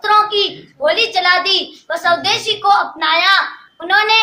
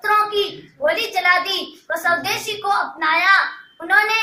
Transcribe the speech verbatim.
पुत्रों की होली जला दी व स्वदेशी को अपनाया। उन्होंने